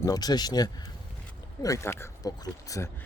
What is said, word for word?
jednocześnie. No i tak pokrótce